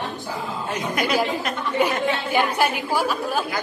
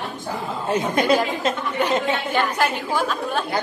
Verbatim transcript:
biar, biar bisa di quote aku lagi.